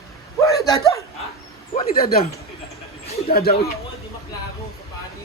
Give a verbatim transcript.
Wala dada. Ha? Wala dada. Dada. Di maklaro sa panin.